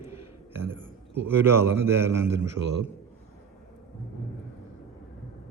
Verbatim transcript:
Yani bu ölü alanı değerlendirmiş olalım.